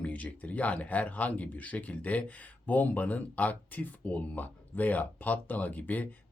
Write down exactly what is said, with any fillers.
gelmeyecektir. Yani herhangi bir şekilde bombanın aktif olma veya patlama gibi